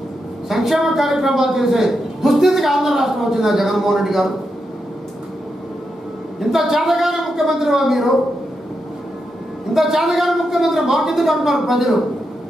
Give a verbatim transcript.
సంక్షేమ కార్యక్రమాలు చేసే దుస్థితికి ఆంధ్ర రాష్ట్రం వచ్చిందా జగన్మోహన్ రెడ్డి గారు? ఇంత చేతగానే ముఖ్యమంత్రివా మీరు? ఇంత చేతగానే ముఖ్యమంత్రి మాకెందుకు అంటున్నారు ప్రజలు?